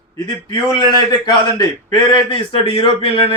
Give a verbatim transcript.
ఇది ప్యూర్ లెన్ అయితే కాదండి, పేరైతే ఇస్తాడు యూరోపియన్ లెన్